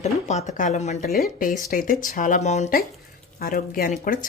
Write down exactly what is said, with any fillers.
వంటలు పాతకాలం వంటలే టేస్ట్ అయితే చాలా బాగుంటాయి, ఆరోగ్యానికి కూడా